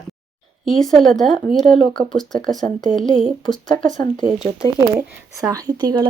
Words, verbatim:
ಈ ಸಲದ ವೀರಲೋಕ ಪುಸ್ತಕ ಸಂತೆಯಲ್ಲಿ ಪುಸ್ತಕ ಸಂತೆಯ ಜೊತೆಗೆ ಸಾಹಿತಿಗಳ